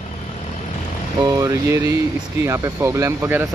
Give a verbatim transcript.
और ये रही इसकी यहाँ पे फॉग लैंप वगैरह